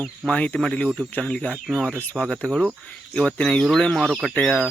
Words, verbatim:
ಮಾಹಿತಿ ಮಾಡಲಿ ಯೂಟ್ಯೂಬ್ ಚಾನಲ್ಗೆ ಆತ್ಮೀಯವಾದ ಸ್ವಾಗತಗಳು. ಇವತ್ತಿನ ಈರುಳ್ಳಿ ಮಾರುಕಟ್ಟೆಯ